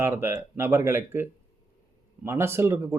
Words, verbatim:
சார்ந்த நபர்களுக்கு மனசில் இருக்கக்கூடிய